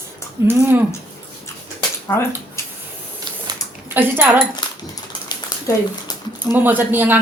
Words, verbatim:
હમ હવે પછી ચાલો કઈ મમ્મો ચટણી